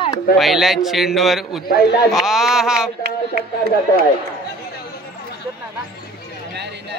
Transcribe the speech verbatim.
पहिल्या चेंडूवर आहा